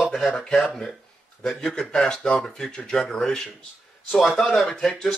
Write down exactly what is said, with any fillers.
to have a cabinet that you could pass down to future generations. So I thought I would take just